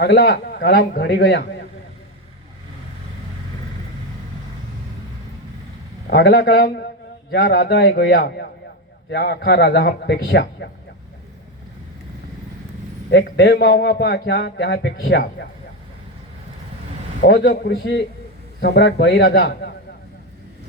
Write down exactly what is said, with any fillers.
આગલા કાળામાં ઘડી ગયા આગલા કાળામાં જ્યાં રાજાએ ગયા ત્યાં આખા રાજા પેક્ષા એક દેવ માવા પણ આખ્યા ત્યાં પેક્ષા ઓ જો કૃષિ સમ્રાટ બળી રાજા